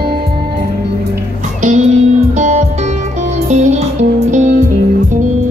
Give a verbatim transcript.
(no speech)